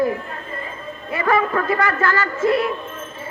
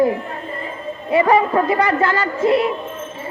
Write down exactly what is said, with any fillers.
এবং প্রতিবাদ জানাচ্ছি